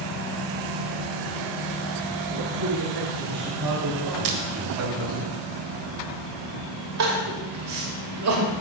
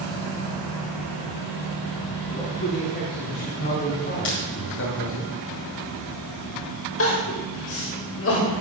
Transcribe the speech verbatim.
No.